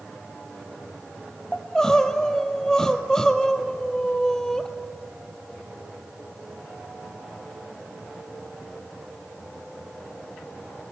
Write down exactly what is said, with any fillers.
(no speech)